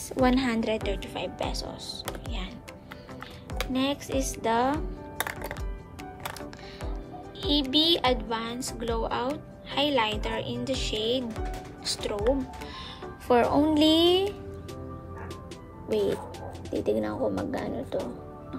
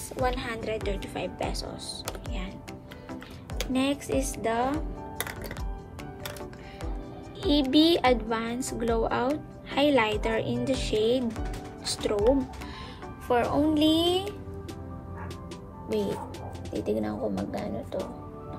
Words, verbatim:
one hundred thirty-five pesos. Ayan. Next is the E B Advanced Glow Out Highlighter in the shade Strobe for only, wait, titignan ko magkano to.